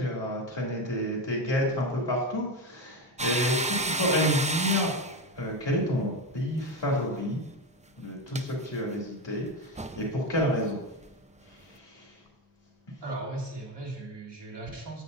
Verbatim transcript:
Tu as traîné tes, tes guêtres un peu partout. Et est-ce que tu pourrais me dire euh, quel est ton pays favori de tout ce que tu as visité et pour quelle raison? Alors ouais, c'est vrai, j'ai eu la chance